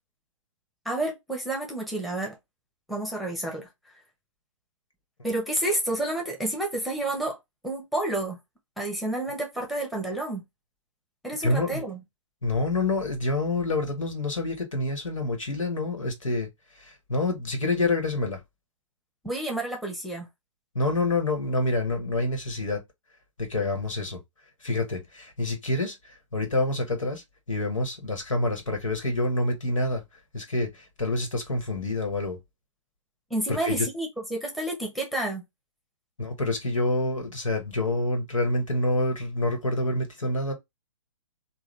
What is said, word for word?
A ver, pues dame tu mochila, a ver, vamos a revisarla. ¿Pero qué es esto? Solamente, encima te estás llevando un polo, adicionalmente parte del pantalón. Eres un Yo no, ratero. no, no, no, yo la verdad no, no sabía que tenía eso en la mochila, no, este, no, si quieres ya regrésemela. Voy a llamar a la policía. No, no, no, no, no, mira, no, no hay necesidad de que hagamos eso. Fíjate, y si quieres, ahorita vamos acá atrás y vemos las cámaras para que veas que yo no metí nada. Es que tal vez estás confundida o algo. Encima Porque yo, eres cínico, si acá está la etiqueta. no, pero es que yo, o sea, yo realmente no, no recuerdo haber metido nada.